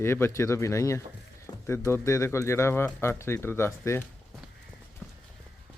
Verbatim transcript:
ਇਹ ਬੱਚੇ ਤੋਂ ਬਿਨਾਂ ਹੀ ਆ ਤੇ ਦੁੱਧ ਇਹਦੇ ਕੋਲ ਜਿਹੜਾ ਵਾ ਅੱਠ ਲੀਟਰ ਦੱਸਦੇ ਆ।